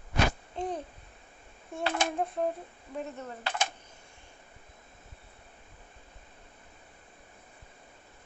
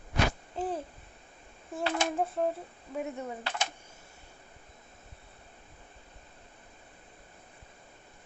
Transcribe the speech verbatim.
Eh, yang mana floor baru dua.